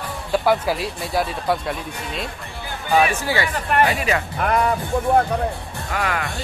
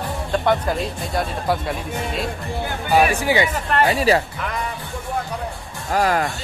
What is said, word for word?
Depan sekali, meja di depan sekali di sini. Ah, di sini guys. Nah, ini dia. Ah, pukul dua sampai. Ah.